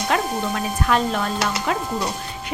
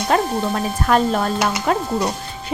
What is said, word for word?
লঙ্কার গুঁড়ো, মানে ঝাল লাল লঙ্কার গুঁড়ো।